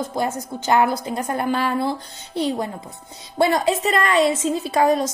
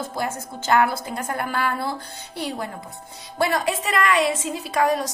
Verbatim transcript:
puedas escucharlos, tengas a la mano y bueno, pues, bueno, este era el significado de los